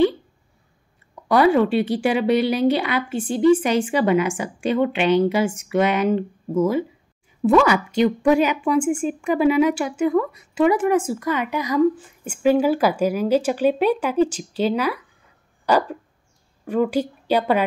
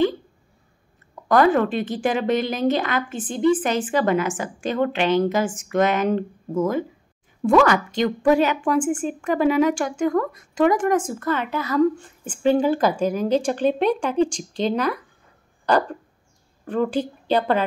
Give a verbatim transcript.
और रोटी की तरह बेल लेंगे। आप किसी भी साइज़ का बना सकते हो, ट्रायंगल, स्क्वायर, गोल, वो आपके ऊपर है आप कौन से शेप का बनाना चाहते हो। थोड़ा थोड़ा सूखा आटा हम स्प्रिंकल करते रहेंगे चकले पे ताकि चिपके ना। अब रोटी या पराठा